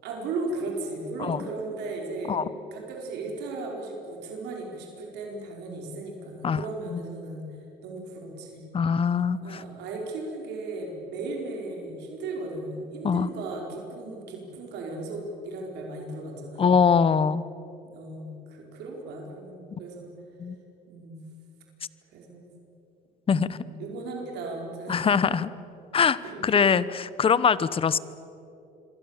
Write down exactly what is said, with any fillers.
아 물론 그렇지. 물론 어, 그런데 어, 이제 가끔씩 일탈하고 싶고 둘만 있고 싶을 때는 당연히 있으니까 아, 그런 면에서는 너무 부럽지. 아, 아, 아이 키우는 게 매일매일 힘들거든. 어, 힘듦과 기쁨, 기쁨과 연속이라는 말 많이 들어봤잖아. 어, 어, 그, 그런 거야, 그런 거. 그래서, 음, 그래서, 응원합니다. 아무튼. 그래, 그런 말도 들었어.